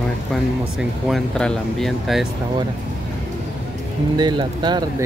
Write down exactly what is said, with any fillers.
A ver cómo se encuentra el ambiente a esta hora de la tarde.